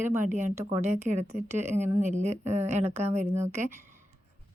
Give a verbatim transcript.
ഭയങ്കര മടിയാണ് കേട്ടോ. കുടയൊക്കെ എടുത്തിട്ട് ഇങ്ങനെ നെല്ല് ഇളക്കാൻ വരുന്നതൊക്കെ.